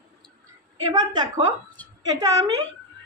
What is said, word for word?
এবার দেখো এটা আমি